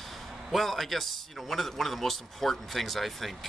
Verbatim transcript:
Well, I guess, you know, one of the, one of the most important things I think